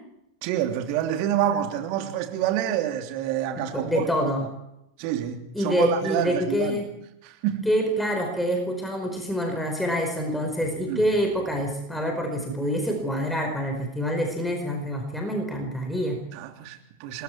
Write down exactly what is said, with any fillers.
Sí, el Festival de Cine, vamos, tenemos festivales eh, a casco De porro. todo. Sí, sí, Y somos la de, y ciudad del de festival. qué, qué, claro, es que he escuchado muchísimo en relación a eso, entonces, ¿y qué época es? A ver, porque si pudiese cuadrar para el Festival de Cine de San Sebastián me encantaría. Ah, pues, pues